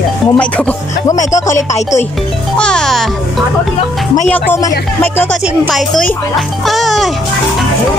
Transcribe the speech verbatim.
我咪嗰個，我咪嗰個你排隊。哇！咪有個咪咪嗰個先唔排隊。唉。